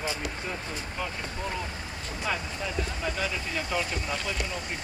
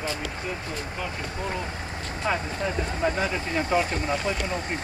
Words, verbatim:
Administrăm să întoarcem acolo. Haideți, haideți să mai mergem și ne întoarcem înapoi până oprim.